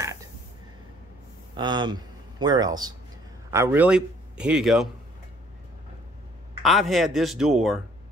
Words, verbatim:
that. Um, where else? I really, here you go. I've had this door